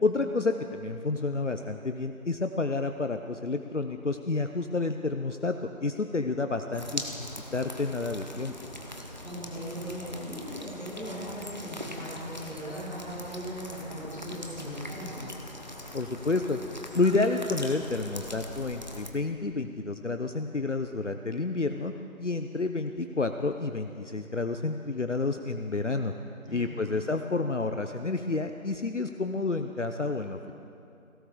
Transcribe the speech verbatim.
Otra cosa que también funciona bastante bien es apagar aparatos electrónicos y ajustar el termostato. Esto te ayuda bastante sin quitarte nada de tiempo. Comprendo, sí, pues también me llama la atención que se deba apagar algunos reproductores en el caso. Por supuesto, lo ideal es poner el termostato entre veinte y veintidós grados centígrados durante el invierno y entre veinticuatro y veintiséis grados centígrados en verano. Y pues de esa forma ahorras energía y sigues cómodo en casa o en la oficina.